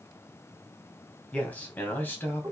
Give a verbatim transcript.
Yes, and I stopped